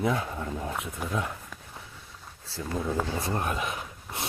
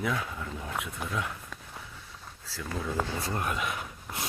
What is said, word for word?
Гарного четверга. Всім миру, добра злагоди.